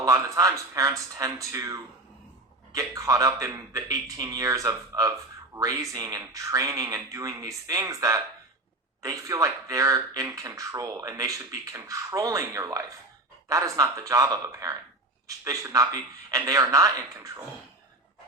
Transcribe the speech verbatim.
A lot of the times parents tend to get caught up in the eighteen years of, of raising and training and doing these things that they feel like they're in control and they should be controlling your life. That is not the job of a parent. They should not be, and they are not in control.